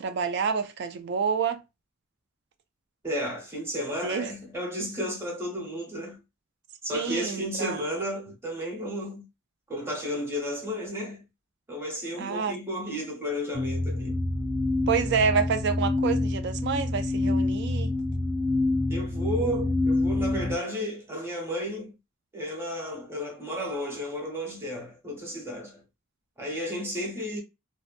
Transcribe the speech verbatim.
Trabalhar, vou ficar de boa. É, fim de semana é o descanso para todo mundo, né? Só que esse Sim, fim de pra... semana também vamos, como tá chegando o Dia das Mães, né? Então vai ser um Ah, pouquinho corrido o planejamento aqui. pois é, vai fazer alguma coisa no Dia das Mães? Vai se reunir? Eu vou, eu vou, na verdade, a minha mãe, ela, ela mora longe, eu moro longe dela, outra cidade. Aí a gente sempre